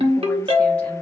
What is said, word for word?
forward stamped